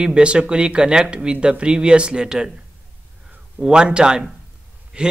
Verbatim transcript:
we basically connect with the previous letter. One time